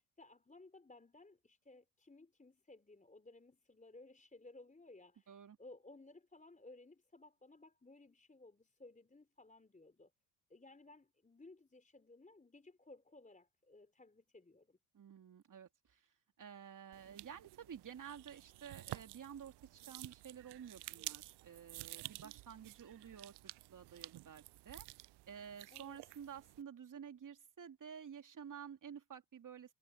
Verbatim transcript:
Ya, ablam da benden, işte, kimin kimi sevdiğini, o dönemin sırları, öyle şeyler oluyor ya, Doğru. o onları falan öğrenip sabah bana, "Bak, böyle bir şey oldu, söyledin." falan diyordu. E, yani ben gündüz yaşadığımı gece korku olarak, ııı, taklit ediyorum. Hımm, evet. Eee, yani, tabii genelde, işte, eee, bir anda ortaya çıkan şeyler olmuyor bunlar. Eee, bir başlangıcı oluyor, çocukluğa dayalı belki de. Eee, Evet. sonrasında aslında düzene girse de yaşanan en ufak bir böyle